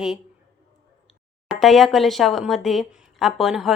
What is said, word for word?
आता या कलशामध्ये आपण हळद